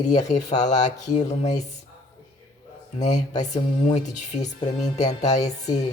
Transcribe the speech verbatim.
queria refalar aquilo, mas, né, vai ser muito difícil para mim tentar esse